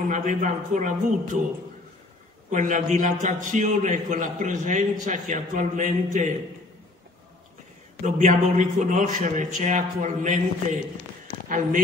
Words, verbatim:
Non aveva ancora avuto quella dilatazione e quella presenza che attualmente dobbiamo riconoscere c'è attualmente almeno